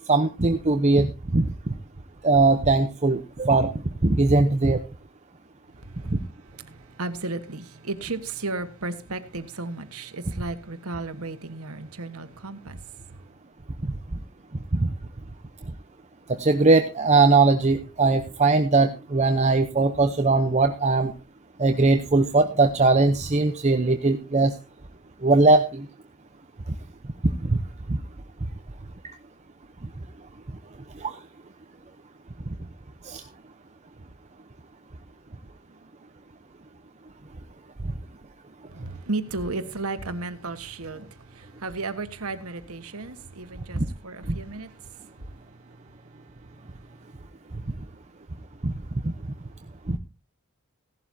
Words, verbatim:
something to be uh, thankful for, isn't there? Absolutely. It shifts your perspective so much. It's like recalibrating your internal compass. That's a great analogy. I find that when I focus on what I am uh, grateful for, the challenge seems a little less overlapping. Me too. It's like a mental shield. Have you ever tried meditations, even just for a few minutes?